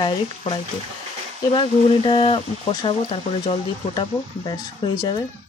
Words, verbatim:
Direct কড়াইতে। এবার ঘুগনিটা কষাবো, তারপরে জল দিয়ে ফোটাবো, ব্যাস হয়ে যাবে।